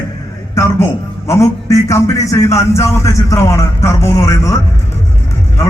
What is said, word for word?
Turbo. Mammootty company ചെയ്യുന്ന അഞ്ചാമത്തെ ചിത്രമാണ് ടർബോ എന്ന് പറയുന്നത്.